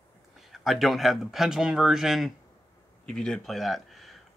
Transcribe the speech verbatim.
I don't have the pendulum version, if you did play that.